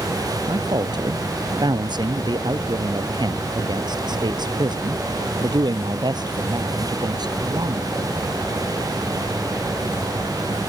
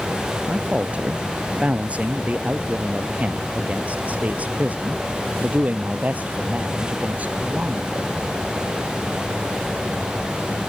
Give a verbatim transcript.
I faltered, balancing the outline of Kent against State's Prison, but doing my best for mind against Columbia.